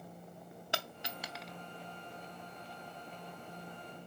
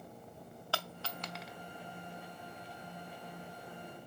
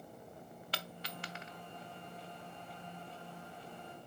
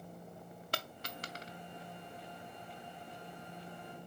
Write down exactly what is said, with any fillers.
(no speech)